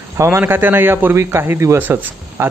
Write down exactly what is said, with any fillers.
हवामान खात्यानं यापूर्वी काही दिवसच